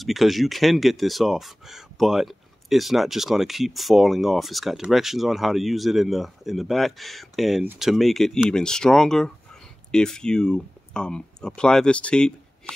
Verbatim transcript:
because you can get this off, but it's not just going to keep falling off. It's got directions on how to use it in the in the back. And to make it even stronger, if you um, apply this tape